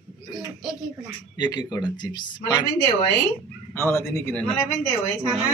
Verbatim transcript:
एक एकवटा एक एकवटा चिप्स मलाई पनि देऊ है आमालाई दिने किन मलाई पनि देऊ है साना